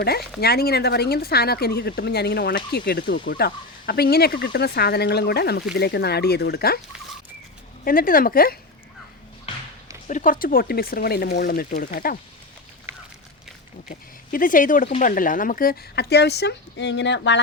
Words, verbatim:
ഇവിടെ ഞാനിങ്ങനെ എന്താ പറയുക ഇങ്ങനത്തെ സാധനമൊക്കെ എനിക്ക് കിട്ടുമ്പോൾ ഞാനിങ്ങനെ ഉണക്കിയൊക്കെ എടുത്ത് വെക്കും കേട്ടോ. അപ്പോൾ ഇങ്ങനെയൊക്കെ കിട്ടുന്ന സാധനങ്ങളും കൂടെ നമുക്ക് ഇതിലേക്കൊന്ന് ആഡ് ചെയ്ത് കൊടുക്കാം. എന്നിട്ട് നമുക്ക് ഒരു കുറച്ച് പോട്ടി മിക്സറും കൂടെ ഇതിൻ്റെ മുകളിലൊന്ന് ഇട്ട് കൊടുക്കാം കേട്ടോ. ഓക്കെ, ഇത് ചെയ്ത് കൊടുക്കുമ്പോൾ ഉണ്ടല്ലോ നമുക്ക് അത്യാവശ്യം ഇങ്ങനെ വള